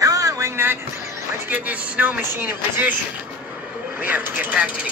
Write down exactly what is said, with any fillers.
Come on, Wingnut. Let's get this snow machine in position. We have to get back to the